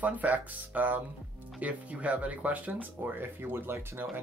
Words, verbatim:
fun facts. Um, if you have any questions or if you would like to know any